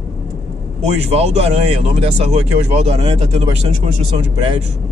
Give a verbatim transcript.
Oswaldo Aranha, o nome dessa rua aqui é Oswaldo Aranha, tá tendo bastante construção de prédios.